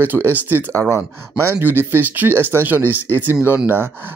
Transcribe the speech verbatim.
to estate around. Mind you, the phase three extension is eighty million naira,